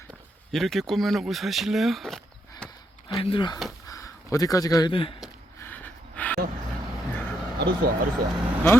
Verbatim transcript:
이렇게 꾸며놓고 사실래요? 아, 힘들어. 어디까지 가야 돼? 알았어, 알았어. 어?